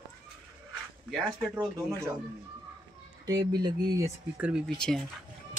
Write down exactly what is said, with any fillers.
Gas petrol दोनों चालू हैं। टेप भी लगी है, स्पीकर भी पीछे हैं।